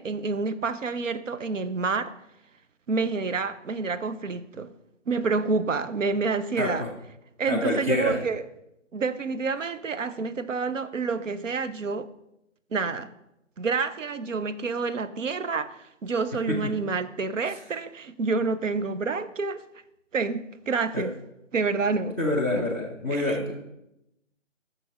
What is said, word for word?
en, en un espacio abierto, en el mar, me genera, me genera conflicto, me preocupa, me, me da ansiedad. Claro. Entonces yo creo que definitivamente así me esté pagando lo que sea, yo, nada, gracias, yo me quedo en la tierra, yo soy un animal terrestre, yo no tengo branquias, ten, gracias, de verdad no. De verdad, de verdad, muy bien.